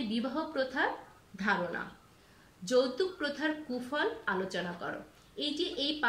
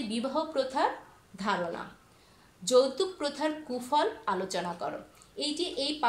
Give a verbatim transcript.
বিবাহ প্রথার ধারণা, যৌতুক প্রথার কুফল আলোচনা করো। এই যে এই